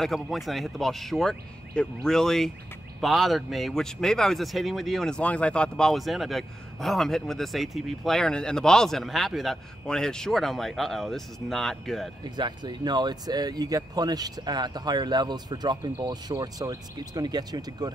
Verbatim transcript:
a couple points and I hit the ball short, it really bothered me, which maybe I was just hitting with you, and as long as I thought the ball was in, I'd be like, oh, I'm hitting with this A T P player, and, and the ball's in, I'm happy with that. When I hit short, I'm like, uh-oh, this is not good. Exactly. No, it's uh, you get punished at the higher levels for dropping balls short, so it's, it's going to get you into good